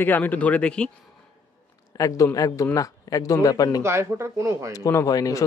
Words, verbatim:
থেকে আমি একটু ধরে দেখি, একদম একদম না, একদম ব্যাপার নেই, গায়ে ফোটার কোনো ভয় নেই, কোনো ভয় নেই।